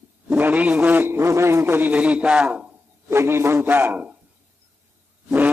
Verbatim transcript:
una lingua, un momento di verità e di bontà.